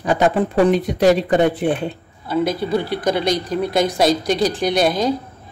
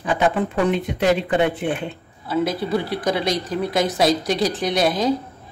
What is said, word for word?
आता आपण फोडणीची तयारी करायची आहे। अंड्याची भुर्जी करायला इथे मी काही साहित्य घेतलेले आहे।